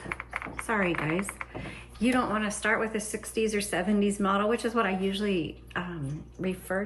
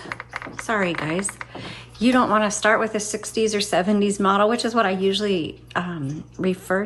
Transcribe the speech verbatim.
Sorry guys, you don't want to start with a sixties or seventies model, which is what I usually um, refer